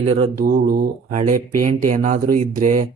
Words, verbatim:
ಇಲ್ಲಿರೋ ಧೂಳು ಹಳೆ ಪೇಂಟ್ ಏನಾದ್ರೂ ಇದ್ರೆ